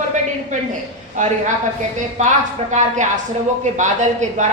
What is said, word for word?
पर डिपेंड है। और यहाँ पर कहते हैं पांच प्रकार के आश्रवों के बादल के द्वारा